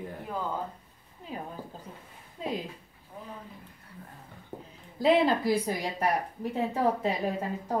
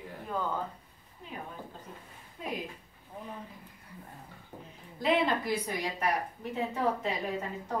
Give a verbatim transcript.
Joo. Niin olisiko se? Niin. Leena kysyi, että miten te olette löytänyt